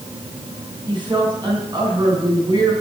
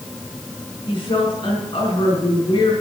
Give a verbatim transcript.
He felt unutterably weary.